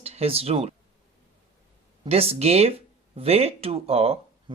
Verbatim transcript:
his rule. This gave way to a